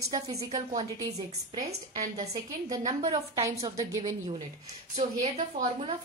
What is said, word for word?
the physical quantity is expressed, and the second, the number of times of the given unit. So here the formula